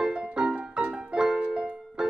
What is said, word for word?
(no speech)